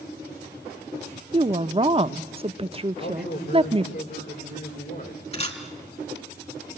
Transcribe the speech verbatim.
You are wrong, said Petruchio. Let me...